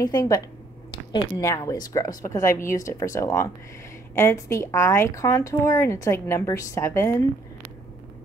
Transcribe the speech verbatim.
anything, but it now is gross because I've used it for so long. And it's the eye contour, and it's like number seven.